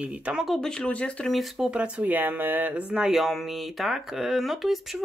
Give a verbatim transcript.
To mogą być ludzie, z którymi współpracujemy, znajomi, tak? No tu jest przywołanie